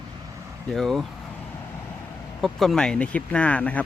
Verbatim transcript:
เดี๋ยวพบกันใหม่ในคลิปหน้านะครับ